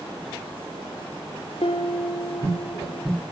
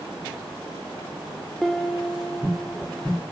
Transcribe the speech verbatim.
(no speech)